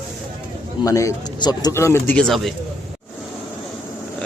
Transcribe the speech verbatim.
মানে চট্টগ্রামের দিকে যাবে।